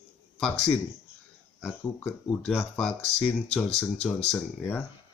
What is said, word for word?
vaksin. Aku ke, udah vaksin Johnson Johnson ya.